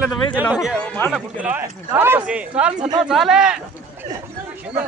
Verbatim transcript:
तो मैं चलाऊं।